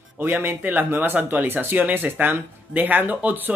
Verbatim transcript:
Obviamente las nuevas actualizaciones están dejando obsoletos